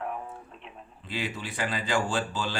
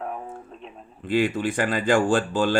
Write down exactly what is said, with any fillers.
tahu bagaimana. Gih, tulisan aja what bola